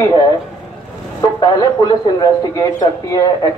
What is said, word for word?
है तो पहले पुलिस इन्वेस्टिगेट करती है।